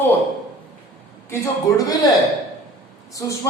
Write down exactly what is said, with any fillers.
कि जो गुडविल है सुषमा